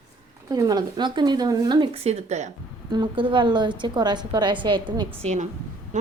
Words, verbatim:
കുരുമുളക്. നമുക്കിനി ഇതൊന്ന് മിക്സ് ചെയ്തിട്ട് തരാം. നമുക്കിത് വെള്ളം ഒഴിച്ച് കുറേശ്ശെ കുറേശ്ശെ ആയിട്ട് മിക്സ് ചെയ്യണം.